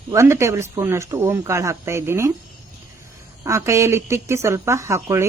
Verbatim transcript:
ಒಂದು table spoon ಅಷ್ಟು ಓಂ ಕಾಳು ಹಾಕ್ತಾ ಇದ್ದೀನಿ. ಕೈಯಲ್ಲಿ ತಿಕ್ಕಿ ಸ್ವಲ್ಪ ಹಾಕೊಳ್ಳಿ.